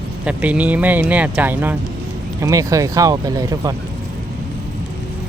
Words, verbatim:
แต่ปีนี้ไม่แน่ใจเนาะยังไม่เคยเข้าไปเลยทุกคน